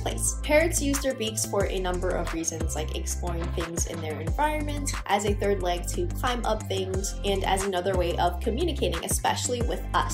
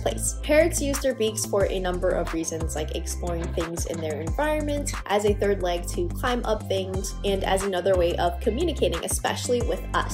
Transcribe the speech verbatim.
place. Parrots use their beaks for a number of reasons, like exploring things in their environment, as a third leg to climb up things, and as another way of communicating, especially with us.